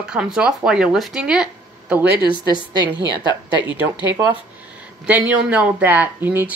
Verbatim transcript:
comes off while you're lifting it, the lid is this thing here that, that you don't take off, then you'll know that you need to